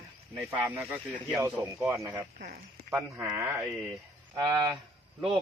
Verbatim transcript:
ในฟาร์มนะก็คือที่เอาส่งก้อนนะครับปัญหาไอ้โรค